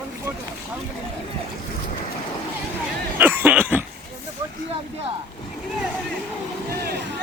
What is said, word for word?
போட்டியா